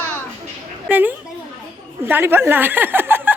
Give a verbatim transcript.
দাঁড়ি পাল্লা